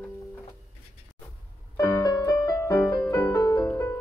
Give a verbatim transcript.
(no speech)